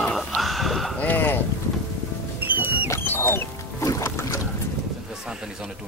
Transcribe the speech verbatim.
Uh, oh. It's interessant, wenn die Sonne durch